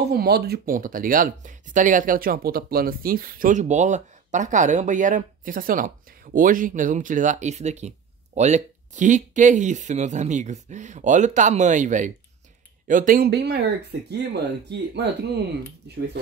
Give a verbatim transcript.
novo modo de ponta, tá ligado? Você tá ligado que ela tinha uma ponta plana assim, show de bola pra caramba e era sensacional. Hoje nós vamos utilizar esse daqui. Olha que que é isso, meus amigos. Olha o tamanho, velho. Eu tenho um bem maior que esse aqui, mano, que... Mano, eu tenho um... Deixa eu ver se eu...